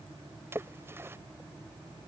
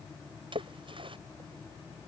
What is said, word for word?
(no speech)